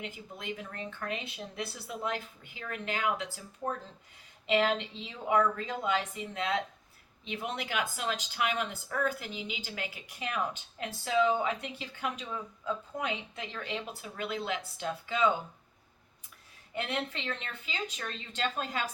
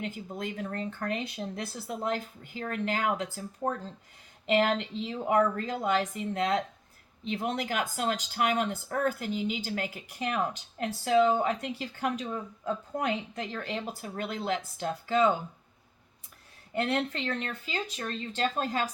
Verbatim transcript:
If you believe in reincarnation, this is the life here and now that's important. And you are realizing that you've only got so much time on this earth and you need to make it count. And so I think you've come to a, a point that you're able to really let stuff go. And then for your near future, you definitely have